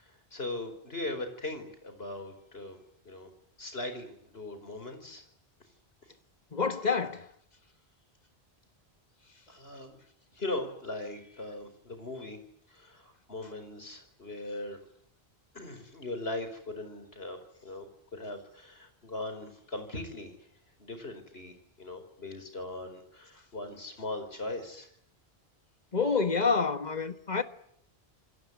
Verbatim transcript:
So, do you ever think about, uh, you know, sliding door moments? What's that? Uh, you know, like um, the movie moments where your life couldn't, uh, you know, could have gone completely differently, you know, based on one small choice. Oh, yeah. I mean, I